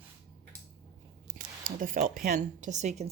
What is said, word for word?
with a felt pen, just so you can